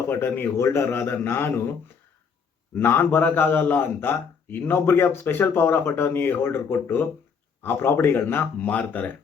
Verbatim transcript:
Of attorney holder ಆದ ನಾನು ನಾನು ಬರೋಕ್ಕಾಗಲ್ಲ ಅಂತ ಇನ್ನೊಬ್ಬರಿಗೆ special power of attorney holder ಕೊಟ್ಟು ಆ ಪ್ರಾಪರ್ಟಿಗಳನ್ನ ಮಾರ್ತಾರೆ.